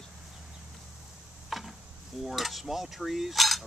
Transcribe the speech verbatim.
For small trees